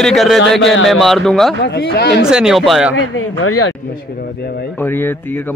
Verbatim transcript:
कर रहे थे कि मैं मार दूंगा, इनसे नहीं हो पाया। और ये तीर का